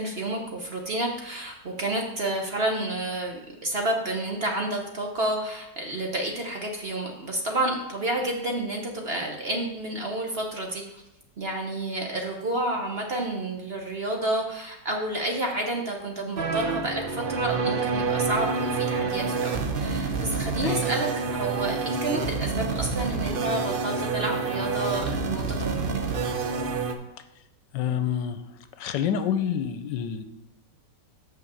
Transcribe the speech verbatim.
في يومك وفي روتينك، وكانت فعلا سبب ان انت عندك طاقة لبقية الحاجات في يومك. بس طبعا طبيعي جدا ان انت تبقى قلقان من اول فترة دي. يعني الرجوع عامة للرياضة او لأي عادة انت كنت مبطلها بقالك فترة ممكن يبقى صعب وفي تحديات في الاول. بس خليني اسألك، هو ايه كانت الاسباب اصلا ان انت بطلت تلعب رياضة لمدة طويلة؟ أم، خلينا أقول